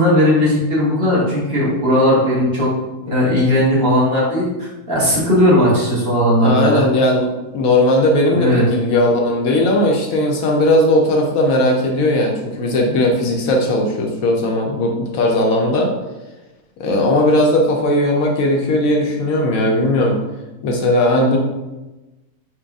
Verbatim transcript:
Sana verebilecekleri bu kadar. Çünkü buralar benim çok e, ilgilendiğim alanlar değil. Ya sıkılıyorum açıkçası o alanlarda ya. Aynen yani normalde benim de pek Evet. ilgi alanım değil ama işte insan biraz da o tarafı da merak ediyor yani. Çünkü biz hep biraz fiziksel çalışıyoruz çoğu zaman bu, bu tarz alanda. Ee, ama biraz da kafayı yormak gerekiyor diye düşünüyorum ya bilmiyorum. Mesela hani bu